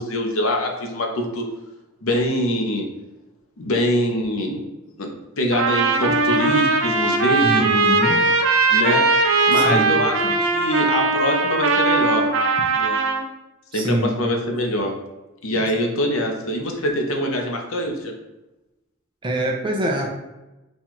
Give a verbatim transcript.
deles de lá, fiz uma tutu bem, bem pegada em pontos turísticos, museus, né? Mas eu acho que a próxima vai ser melhor, né? Sempre a Sim. próxima vai ser melhor. E aí eu tô nessa. E você tem, tem alguma viagem marcante? É, pois é,